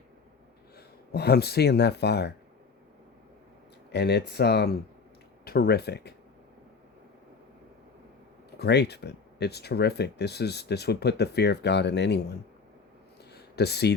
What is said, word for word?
Well, I'm seeing that fire. And it's um terrific. Great, but it's terrific. This is this would put the fear of God in anyone to see